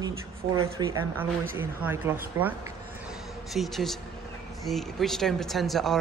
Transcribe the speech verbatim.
inch four oh three M alloys in high gloss black. Features the Bridgestone Potenza R